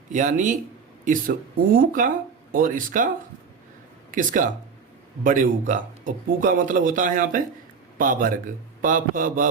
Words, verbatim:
यानी इस ऊ का और इसका किसका, बड़े ऊ का, और पू का मतलब होता है यहाँ पे पा वर्ग, प फ ब